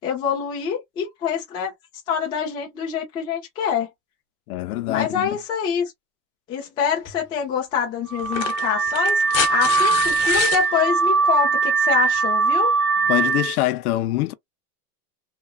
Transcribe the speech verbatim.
evoluir e reescrever a história da gente do jeito que a gente quer. É verdade. Mas é isso aí. Espero que você tenha gostado das minhas indicações. Assista o filme e depois me conta o que, que você achou, viu? Pode deixar, então. Muito